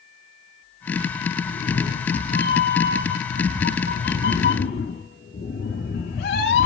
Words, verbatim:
(no speech)